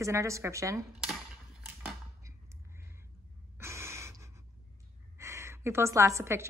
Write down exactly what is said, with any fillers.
is in our description. We post lots of pictures.